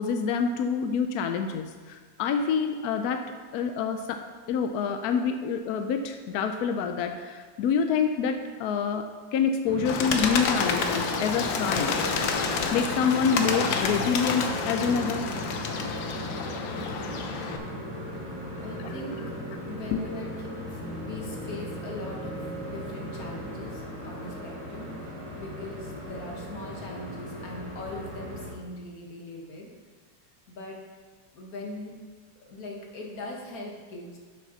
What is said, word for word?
poses them to new challenges. I feel uh, that uh, uh, so- you know uh, I'm re- a bit doubtful about that. Do you think that uh, can exposure to new challenges as a child make someone more resilient as an adult? I think when we were kids, we face a lot of different challenges of the spectrum because there are small challenges and all of them seem really, really big. But when, like, it does help kids